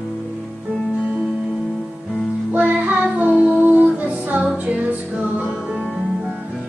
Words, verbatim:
Where have all the soldiers gone?